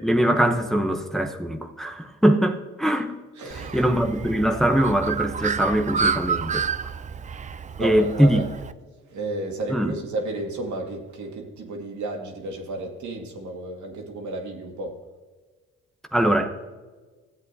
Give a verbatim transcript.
Le mie vacanze sono lo stress unico. Io non vado per rilassarmi, ma vado per stressarmi completamente. No, E ti dico, vabbè, eh, sarei curioso mm, di sapere, insomma, che, che- che tipo di viaggi ti piace fare a te, insomma, come- anche tu come la vivi un po'. allora,